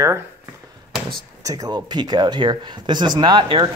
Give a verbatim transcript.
Let's take a little peek out here. This is not air